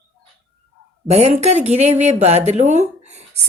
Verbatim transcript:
भयंकर घिरे हुए बादलों